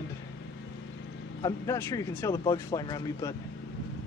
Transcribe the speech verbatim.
I'm not sure you can see all the bugs flying around me, but